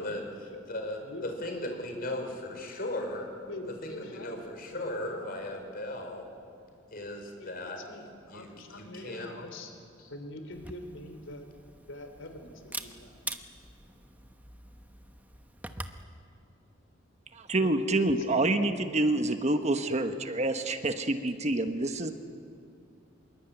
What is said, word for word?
The, the, the thing that we know for sure, the thing that we know for sure via Bell is that you, you can't. And you can give me the, that evidence. Dude, dude, all you need to do is a Google search or ask ChatGPT. I mean, this is